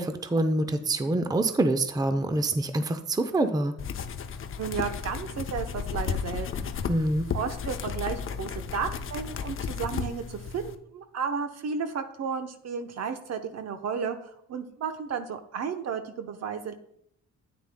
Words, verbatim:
Faktoren Mutationen ausgelöst haben und es nicht einfach Zufall war. Nun ja, ganz sicher ist das leider selten. Mhm. Forschende vergleichen große Datenmengen, um Zusammenhänge zu finden, aber viele Faktoren spielen gleichzeitig eine Rolle und machen dann so eindeutige Beweise